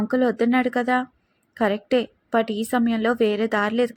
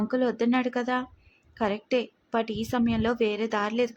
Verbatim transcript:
Uncle వద్దన్నాడు కదా. కరెక్టే, బట్ ఈ సమయంలో వేరే దారి లేదు